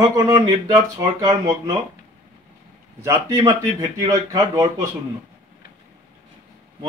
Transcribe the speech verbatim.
কোনো নিৰ্দাত সরকার মগ্ন জাতি মাটি ভেটি রক্ষার দর্প শূন্য